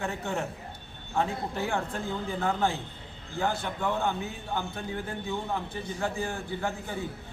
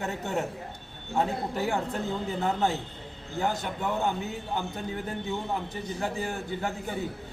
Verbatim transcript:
करत आणि कुठेही अडचण येऊन देणार नाही या शब्दावर आम्ही आमचं निवेदन देऊन आमचे जिल्हा जिल्हाधिकारी